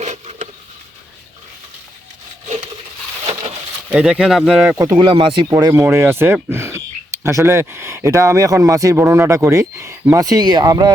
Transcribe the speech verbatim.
এই দেখেন আপনারা কতগুলা মাছি পড়ে মরে আছে। আসলে এটা আমি এখন মাছির বর্ণনাটা করি। মাছি আমরা